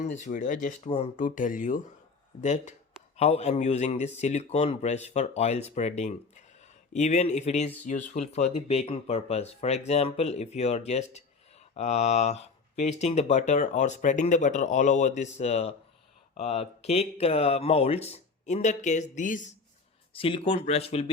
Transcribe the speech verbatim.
In this video I just want to tell you that how I'm using this silicone brush for oil spreading, even if it is useful for the baking purpose. For example, if you are just uh, pasting the butter or spreading the butter all over this uh, uh, cake uh, molds, in that case these silicone brush will be